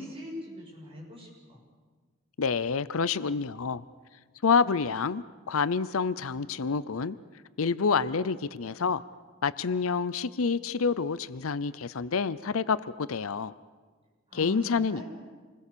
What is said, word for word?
있을지도 좀 알고 싶어. 네, 그러시군요. 소화불량, 과민성 장 증후군, 일부 알레르기 등에서 맞춤형 식이 치료로 증상이 개선된 사례가 보고돼요. 아, 개인차는 정말?